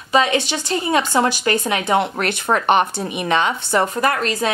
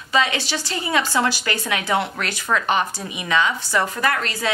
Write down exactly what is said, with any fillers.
but it's just taking up so much space and I don't reach for it often enough. So for that reason,